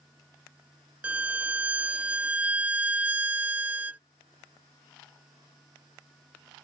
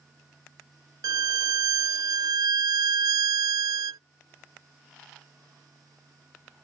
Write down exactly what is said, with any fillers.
(no speech)